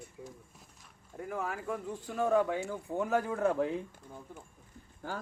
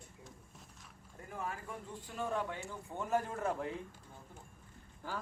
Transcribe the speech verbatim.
అరే నువ్వు ఆనుకొని చూస్తున్నావు రా భయ్, నువ్వు ఫోన్లో చూడరా భయ్.